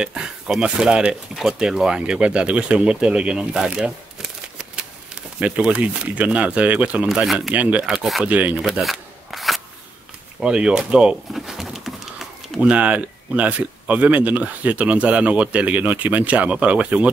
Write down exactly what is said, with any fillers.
come affilare il coltello anche. Guardate, questo è un coltello che non taglia, metto così i giornali, questo non taglia neanche a coppa di legno. Guardate, ora io do una, una ovviamente non saranno coltelli che non ci mangiamo, però questo è un